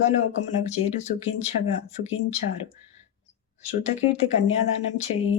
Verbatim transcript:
స్వర్గలోకమునకు చేరి సుఖించగా సుఖించారు. శృతకీర్తి కన్యాదానం చేయి.